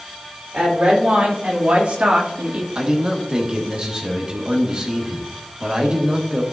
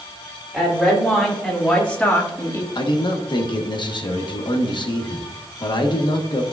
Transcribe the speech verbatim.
Add red wine and white stock in each. I did not think it necessary to undeceive him, but I did not feel